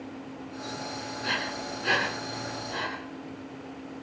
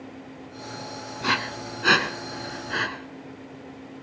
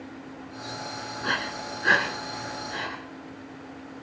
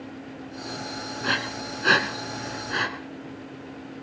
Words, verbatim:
(no speech)